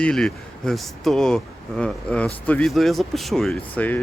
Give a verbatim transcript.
сто, сто відео я запишу, і це